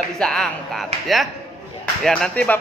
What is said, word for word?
bisa angkat ya. Ya nanti Bapak